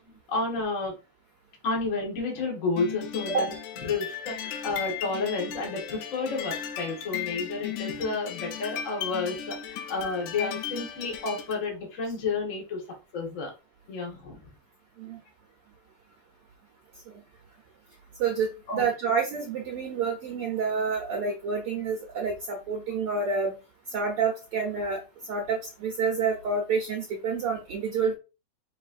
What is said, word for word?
on a on your individual goals, so the risk uh, tolerance and the preferred work style. So neither it is uh, better or worse. Uh, they are simply offer a different journey to success. Yeah. Yeah. So So the, the choices between working in the uh, like working is uh, like supporting or uh, startups can uh, startups versus uh, corporations depends on individual